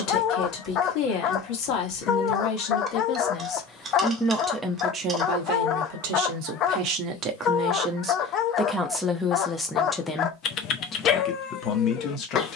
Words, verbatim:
take care to be clear and precise in the narration of their business, and not to importune by vain repetitions or passionate declamations the counsellor who is listening to them. Take it upon me to instruct